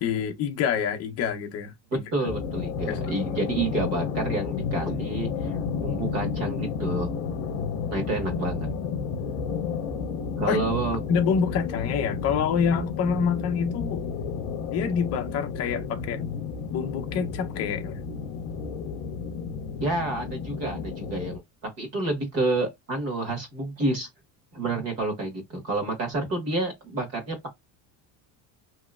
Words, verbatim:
I- iga ya, iga gitu ya. Betul, betul iga. Yes. I- jadi iga bakar yang dikasih bumbu kacang gitu. Nah, itu enak banget. Eh, Kalau ada bumbu kacangnya ya. Kalau yang aku pernah makan itu dia dibakar kayak pakai bumbu kecap kayaknya. ya ada juga, ada juga yang tapi itu lebih ke anu khas Bugis sebenarnya kalau kayak gitu. Kalau Makassar tuh dia bakarnya